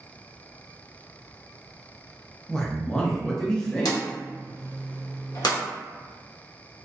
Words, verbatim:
Why, money. What did he think?